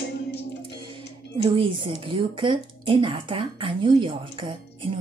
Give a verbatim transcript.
Louise Glück è nata a New York, in